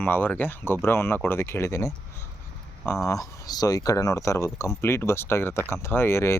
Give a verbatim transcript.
ಮಾವರಿಗೆ ಗೊಬ್ಬರವನ್ನು ಕೊಡೋದಕ್ಕೆ ಹೇಳಿದ್ದೀನಿ. ಸೊ ಈ ಕಡೆ ನೋಡ್ತಾ ಇರ್ಬೋದು ಕಂಪ್ಲೀಟ್ ಬಸ್ಟ್ ಆಗಿರತಕ್ಕಂಥ ಏರಿಯಾ